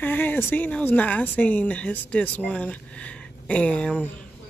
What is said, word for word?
I hadn't seen those. Nah, I seen his this one, and